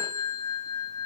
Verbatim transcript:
(no speech)